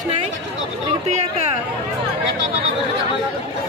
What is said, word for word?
नाही, itu ya Kak.